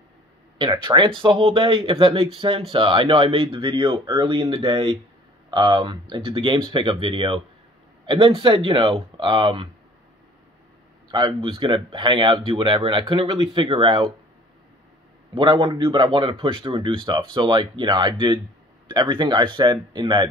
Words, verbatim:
in a trance the whole day, if that makes sense. Uh, I know I made the video early in the day, um, and did the games pickup video, and then said, you know, um, I was going to hang out, do whatever, and I couldn't really figure out what I wanted to do, but I wanted to push through and do stuff. So, like, you know, I did everything I said in that